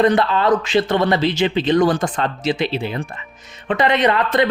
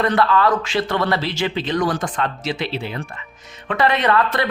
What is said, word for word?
ರಿಂದ ಆರು ಕ್ಷೇತ್ರವನ್ನು ಬಿಜೆಪಿ ಗೆಲ್ಲುವಂಥ ಸಾಧ್ಯತೆ ಇದೆ ಅಂತ. ಒಟ್ಟಾರೆಯಾಗಿ ರಾತ್ರಿ